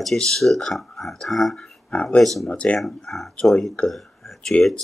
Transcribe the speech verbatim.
去思考啊，他啊为什么这样啊做一个抉择。